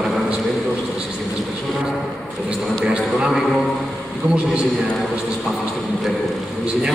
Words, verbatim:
Grandes eventos, hasta seiscientas personas, el restaurante gastronómico y cómo se diseña este espacio, este complejo.